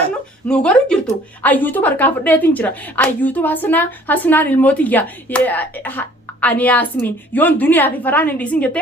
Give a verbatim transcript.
nugaru jirtu ayyutu barka fudheetin jira ayyutu hasna hasnaan ilmootiya ani Yasmin yoon duniyaa fi faraan indisin jette